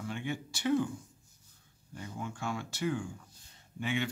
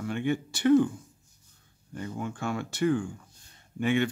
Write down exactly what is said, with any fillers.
I'm going to get two. Negative one comma two. Negative